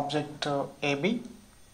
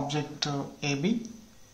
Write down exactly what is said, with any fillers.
object uh, A B